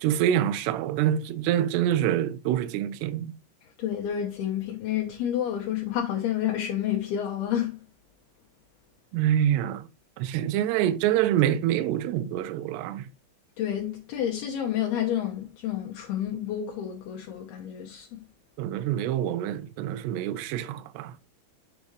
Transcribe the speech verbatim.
就非常少，但真真的是都是精品。对，都是精品，但是听多了，说实话好像有点审美疲劳了。哎呀，现现在真的是没没有这种歌手了。对对，是这种没有他这种这种纯 vocal 的歌手，感觉是。可能是没有我们，可能是没有市场了吧。